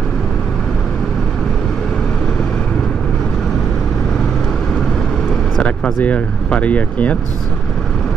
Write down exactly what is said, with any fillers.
Será que fazia, faria quinhentos?